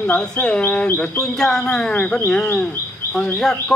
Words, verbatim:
nó sẽ cái tuôn ra này có nhỉ, ra